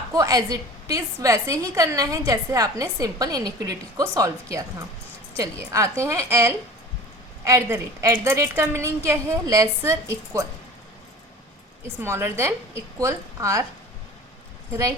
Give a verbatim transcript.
आपको as it is वैसे ही करना है जैसे आपने सिंपल इनइक्वालिटी को सॉल्व किया था। चलिए आते हैं L at the rate. At the rate का मीनिंग क्या है? Laser equal, smaller than equal are, right.